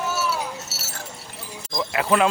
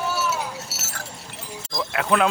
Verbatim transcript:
তো এখন